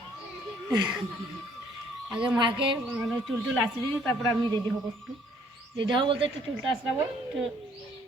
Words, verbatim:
আগে মাকে মানে চুল টুল আসবি, তারপর আমি রেডি হবো, একটু রেডি হবো বলতে একটু চুলটা আসরাবো, একটু